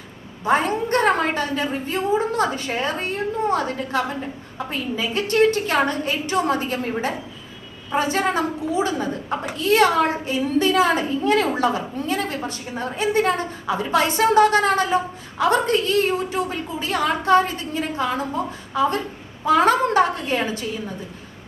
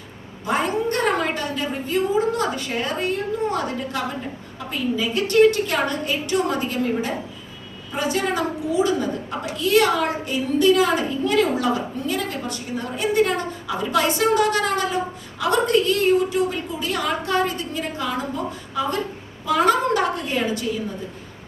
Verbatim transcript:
ഭയങ്കരമായിട്ട് അതിൻ്റെ റിവ്യൂ ഓടുന്നു, അത് ഷെയർ ചെയ്യുന്നു, അതിൻ്റെ കമൻറ്റ്. അപ്പം ഈ നെഗറ്റിവിറ്റിക്കാണ് ഏറ്റവും അധികം ഇവിടെ പ്രചരണം കൂടുന്നത്. അപ്പം ഈ ആൾ എന്തിനാണ് ഇങ്ങനെയുള്ളവർ, ഇങ്ങനെ വിമർശിക്കുന്നവർ എന്തിനാണ്? അവർ പൈസ ഉണ്ടാക്കാനാണല്ലോ. അവർക്ക് ഈ യൂട്യൂബിൽ കൂടി ആൾക്കാർ ഇതിങ്ങനെ കാണുമ്പോൾ അവർ പണം ഉണ്ടാക്കുകയാണ് ചെയ്യുന്നത്.